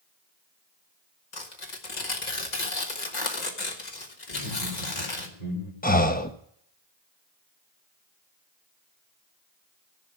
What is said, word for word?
(no speech)